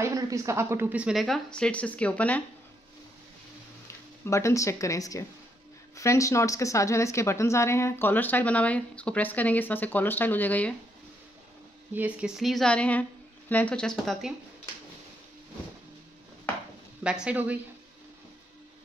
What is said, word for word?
Five hundred rupees का आपको to piece मिलेगा। स्लिट्स इसके ओपन है। बटन्स चेक करें इसके, फ्रेंच नॉट्स के साथ जो है ना इसके बटन्स आ रहे हैं। कॉलर स्टाइल बना हुआ है, इसको प्रेस करेंगे इस तरह से कॉलर स्टाइल हो जाएगा। ये ये इसके स्लीव्स आ रहे हैं। लेंथ और चेस्ट बताती हूँ। बैक साइड हो गई,